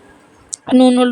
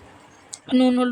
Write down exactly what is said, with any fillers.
নুন হলুদ